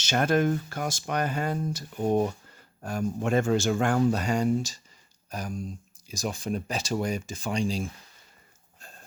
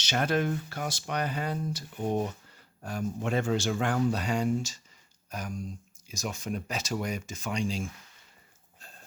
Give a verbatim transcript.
shadow cast by a hand, or um, whatever is around the hand, um, is often a better way of defining